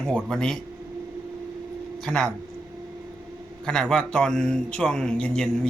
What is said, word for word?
โหดวันนี้ขนาดขนาดว่าตอนช่วงเย็นๆมี